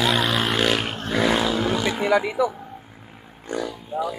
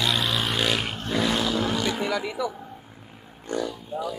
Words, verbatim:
Lupit nila dito.